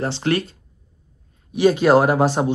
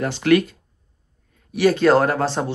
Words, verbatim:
das clic y aquí ahora vas a buscar